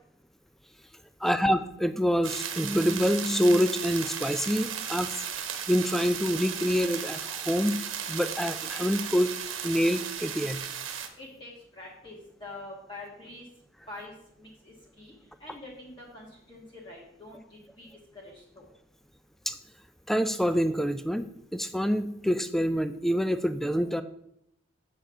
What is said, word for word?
I have. It was incredible, so rich and spicy. I've been trying to recreate it at home, but I haven't quite nailed it yet. It takes practice. The Burberry spice mix is key, and getting the consistency right. Don't di- be discouraged though. Thanks for the encouragement. It's fun to experiment, even if it doesn't turn